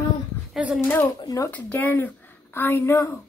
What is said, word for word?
There's a note, a note to Daniel. I know.